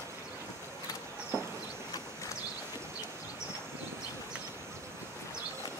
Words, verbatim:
(no speech)